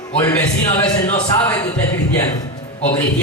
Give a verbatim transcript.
O el vecino a veces no sabe que usted es cristiano o cristiano.